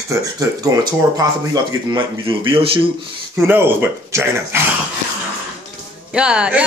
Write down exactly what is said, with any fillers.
to, to go on tour, possibly. About to get the money to do a video shoot. Who knows? But join us. Yeah. yeah.